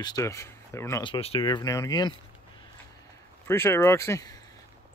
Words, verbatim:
stuff that we're not supposed to do every now and again. Appreciate it, Roxy.